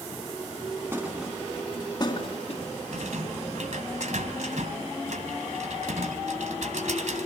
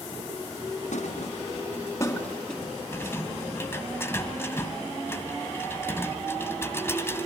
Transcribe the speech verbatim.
(no speech)